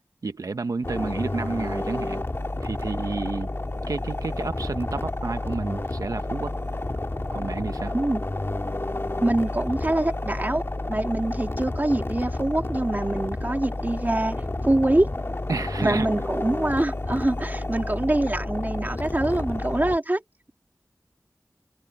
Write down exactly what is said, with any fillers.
Dịp lễ ba mươi tháng tư mà nghỉ được năm ngày chẳng hạn, thì thì cái cái cái cái option top up hai của mình sẽ là Phú Quốc. Còn bạn thì sao? Ừ. Mình cũng khá là thích đảo, mà mình thì chưa có dịp đi ra Phú Quốc, nhưng mà mình có dịp đi ra Phú Quý và mình cũng uh, mình cũng đi lặn này nọ cái thứ, mình cũng rất là thích.